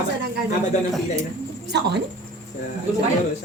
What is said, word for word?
Saan ang gano'n? Haba daw ng pilay na. Saan? Sa, sa